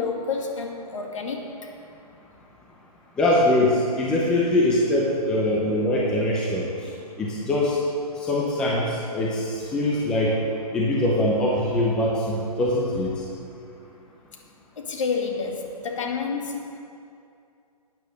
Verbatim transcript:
locals and organic. That's great. It's definitely a step uh, in the right direction. It's just sometimes it feels like a bit of an uphill battle, doesn't it? It really does. The convince